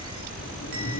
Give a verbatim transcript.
(no speech)